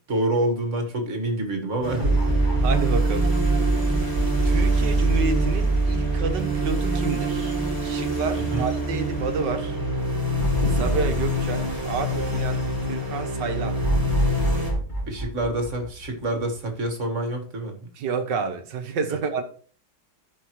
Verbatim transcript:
Doğru olduğundan çok emin gibiydim ama. Hadi bakalım. Türkiye Cumhuriyeti'nin ilk kadın pilotu kimdir? Şıklar: Halide Edip Adıvar, Sabiha Gökçen, Arif Uyan, Türkan Saylan. Işıklarda, şıklarda Safiye Soyman yok değil mi? Yok abi. Safiye Soyman.